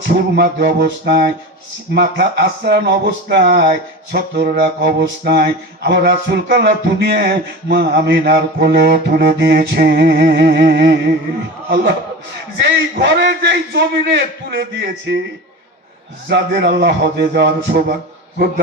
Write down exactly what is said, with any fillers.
চুরমাতে অবস্থায়, মাথা আশ্রান অবস্থায়, সত্তর রাখ অবস্থায় আবার রাসূল কাল্লা তুলে মা আমিনার কোলে তুলে দিয়েছে। আল্লাহ যেই ঘরে যেই জমিনে তুলে দিয়েছে, যাদের আল্লাহ হজে যাওয়ার সৌভাগ্য